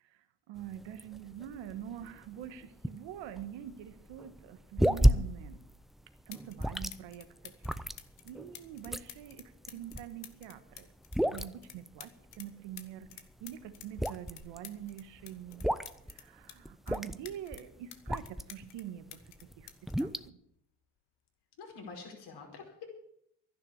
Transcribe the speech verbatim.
Ай, даже не знаю, но больше всего меня интересуют э, современные танцевальные проекты и небольшие экспериментальные театры с необычной пластикой, например, или какими-то визуальными решениями. А где искать обсуждение после таких спектаклей? Ну, в небольших театрах